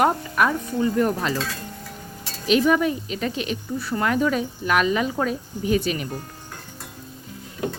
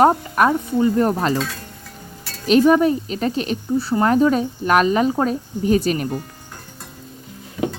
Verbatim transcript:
Soft আর ফুলবেও ভালো। এইভাবেই এটাকে একটু সময় ধরে লাল লাল করে ভেজে নেব।